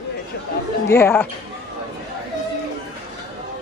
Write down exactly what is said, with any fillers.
Yeah.